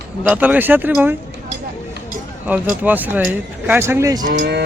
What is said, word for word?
दाताला कशी यात्रे भाऊ? अवजात वासर आहेत. काय सांगले?